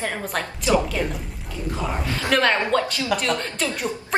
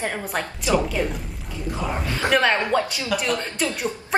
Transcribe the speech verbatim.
Then it was like, don't get in the fucking car. No matter what you do, don't you